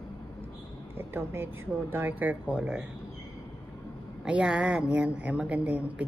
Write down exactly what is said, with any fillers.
Ito medyo darker color. Ayan, yan. Ay, maganda yung pigment.